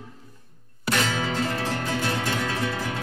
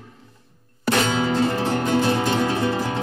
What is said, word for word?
(no speech)